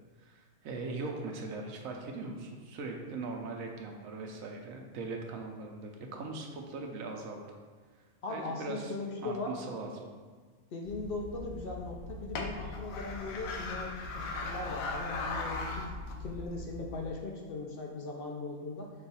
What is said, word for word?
Eee, yok mesela hiç fark ediyor musun? Sürekli normal reklamlar vesaire. Devlet kanallarında bile kamu spotları bile azaldı. Abi Bence aslında biraz şöyle bir şey var. artması lazım. Dediğin nokta da güzel nokta. Bir de benim aklıma gelen böyle güzel fikirler var. Hani bu fikirleri de seninle paylaşmak istiyorum müsait bir zamanım olduğunda.